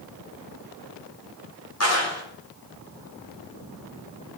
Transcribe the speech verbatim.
(no speech)